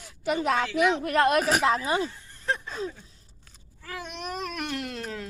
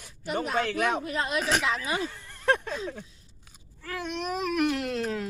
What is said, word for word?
จนดาบนึงพี่น้องเอ้ยจนดาบนึง